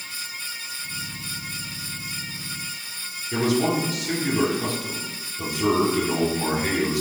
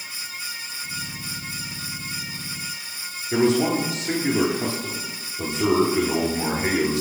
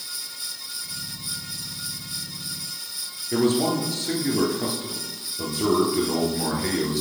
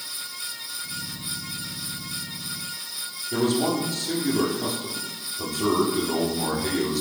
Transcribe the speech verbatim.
There was one singular custom observed in old Marheos